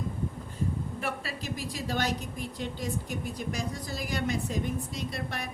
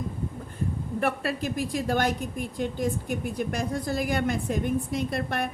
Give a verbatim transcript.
Doctor के पीछे, दवाई के पीछे, टेस्ट के पीछे पैसा चले गया, मैं सेविंग्स नहीं कर पाया।